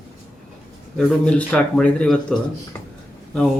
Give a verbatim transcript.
ಎರಡು mill start ಮಾಡಿದರೆ ಇವತ್ತು ನಾವು